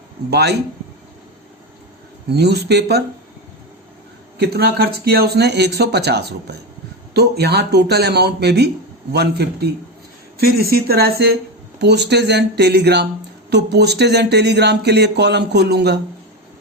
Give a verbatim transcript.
Bye newspaper, कितना खर्च किया उसने, एक सौ पचास रुपए, तो यहां टोटल अमाउंट में भी एक सौ पचास। फिर इसी तरह से पोस्टेज एंड टेलीग्राम, तो पोस्टेज एंड टेलीग्राम के लिए कॉलम खोलूंगा,